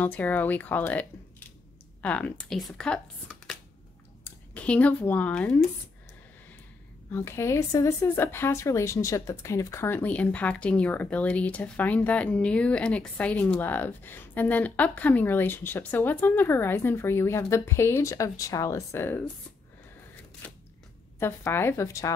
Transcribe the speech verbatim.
Tarot, we call it um, Ace of Cups, King of Wands. Okay, so this is a past relationship that's kind of currently impacting your ability to find that new and exciting love. And then upcoming relationship. So what's on the horizon for you? We have the Page of Chalices, the Five of Chalices,